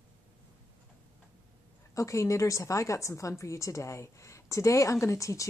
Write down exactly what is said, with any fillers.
Okay, knitters, have I got some fun for you today. Today I'm going to teach you